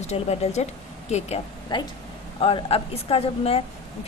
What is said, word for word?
Del by del Z के cap, right. और अब इसका जब मैं